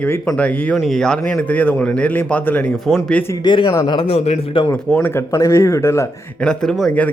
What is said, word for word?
Wait பண்ணுறேன். ஐயோ நீங்கள் யாருன்னே எனக்கு தெரியாது, உங்களை நேர்லேயும் பார்த்துல, நீங்கள் ஃபோன் பேசிக்கிட்டே இருக்க, நான் நடந்து வந்துடுன்னு சொல்லிட்டு அவங்களை ஃபோனு கட் பண்ணவே விடலை. ஏன்னா திரும்ப எங்கேயாவது